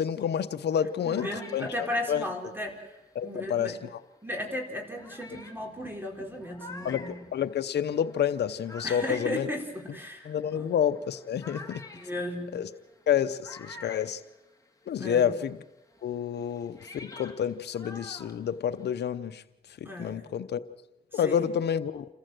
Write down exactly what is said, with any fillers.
nunca mais ter falado com ele. Até parece mal, até, até parece mal. Até, até nos sentimos mal por ir ao casamento. Não... Olha, que, olha que assim não dou prenda, assim vou só ao casamento, ainda não volto, assim. Esquece, assim, esquece. Mas é, yeah, fico, fico contente por saber disso da parte dos Jonas, fico é. mesmo contente. Sim. Agora também vou.